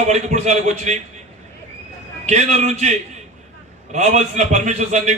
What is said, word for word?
వణికిపుడుసాలకు వచ్చినాయి. కేంద్రం నుంచి రావాల్సిన పర్మిషన్స్ అన్ని